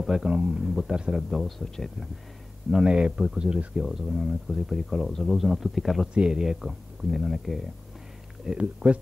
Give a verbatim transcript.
perché non buttarsela addosso, eccetera. Non è poi così rischioso, non è così pericoloso, lo usano tutti i carrozzieri, ecco, quindi non è che... Eh, questo